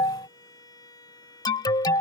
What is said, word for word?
(no speech)